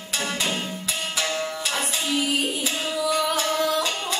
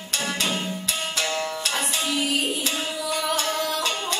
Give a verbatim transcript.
I see